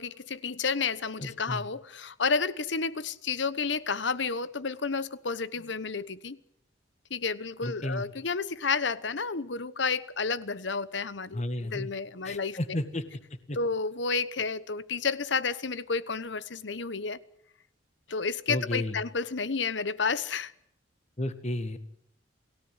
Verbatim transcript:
कि किसी टीचर ने ऐसा मुझे कहा जी। हो, और अगर किसी ने कुछ चीज़ों के लिए कहा भी हो, तो बिल्कुल मैं उसको पॉज़िटिव वे में लेती थी। ठीक है, बिल्कुल ओके। अ, क्योंकि हमें सिखाया जाता है ना, गुरु का एक अलग दर्जा होता है हमारी हाँ जी, हाँ दिल जी। में, हमारी लाइफ़ में। तो वो एक है, तो टीचर के साथ ऐसी मेरी कोई कंट्रोवर्सीज़ नहीं हुई है। तो इसके तो कोई ओके, एग्ज़ाम्पल्स नहीं है मेरे पास। ओके।